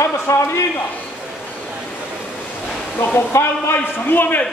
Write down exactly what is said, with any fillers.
Kama salina. Lo kokau mai samua me.